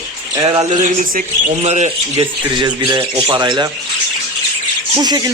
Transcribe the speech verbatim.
Eğer halledebilirsek onları getireceğiz bir de o parayla. Bu şekilde